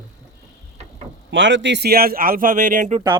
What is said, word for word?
Maruti Ciaz alpha variant top